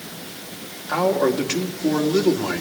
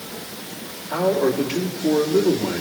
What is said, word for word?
How are the two poor little mice